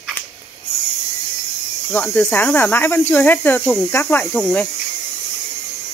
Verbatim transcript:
Dọn từ sáng giờ mãi vẫn chưa hết thùng, các loại thùng này.